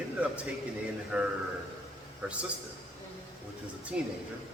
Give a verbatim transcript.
ended up taking in her her sister, which was a teenager.